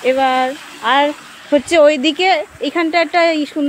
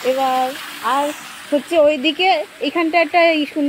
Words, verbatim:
এবার আর হচ্ছে ওইদিকে এখানটা একটা